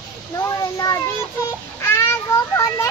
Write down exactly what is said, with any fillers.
Nuôi nó đi chi, à,